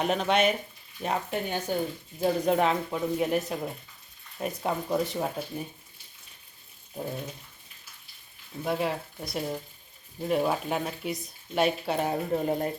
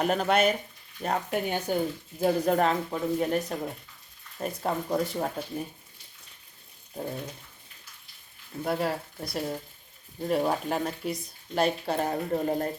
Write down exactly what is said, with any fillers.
आलं ना बाहेर या आपट्याने असं जड जड अंग पडून गेलं आहे सगळं, काहीच काम करूशी वाटत नाही. तर बघा कसं व्हिडिओ वाटला नक्कीच लाईक करा, व्हिडिओला लाईक